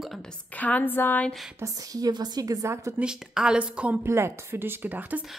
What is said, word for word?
Und es kann sein, dass hier, was hier gesagt wird, nicht alles komplett für dich gedacht ist.